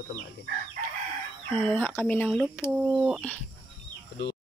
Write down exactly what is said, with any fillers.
Manguha kami ng lupo.